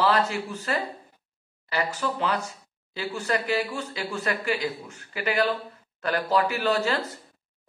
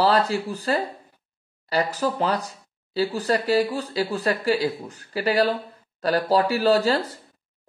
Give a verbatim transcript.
পাঁচ একুশে একশো পাঁচ, একুশ একে একুশ, একুশ একে একুশ, কেটে গেল। তাহলে কটি লজেন্স?